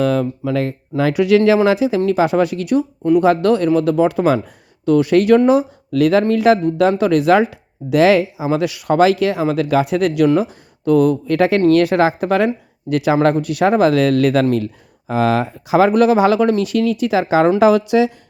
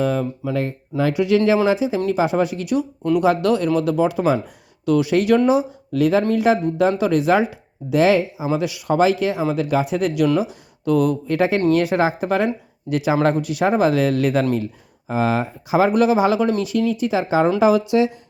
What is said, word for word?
মানে নাইট্রোজেন যেমন আছে তেমনি পাশাপাশি কিছু অনুখাদ্য এর মধ্যে বর্তমান। তো সেই জন্য লেদার মিলটা দুর্দান্ত রেজাল্ট দেয় আমাদের সবাইকে, আমাদের গাছেদের জন্য। তো এটাকে নিয়ে এসে রাখতে পারেন যে চামড়াকুচি সার বা লেদার মিল। খাবারগুলোকে ভালো করে মিশিয়ে নিচ্ছি, তার কারণটা হচ্ছে